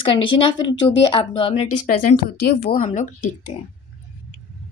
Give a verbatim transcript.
Condition या फिर जो भी एब्नॉर्मलिटीज़ प्रेजेंट होती है वो हम लोग लिखते हैं।